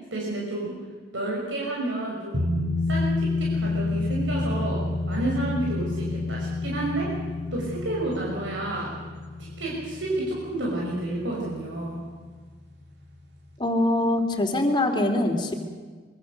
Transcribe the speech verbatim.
대신에 좀 넓게 하면 좀 싼 티켓 가격이 생겨서 많은 사람들이 올 수 있겠다 싶긴 한데, 또 세 개로 나눠야 티켓 수익이 조금 더 많이 늘거든요. 어, 제 생각에는 집